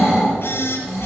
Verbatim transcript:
(no speech)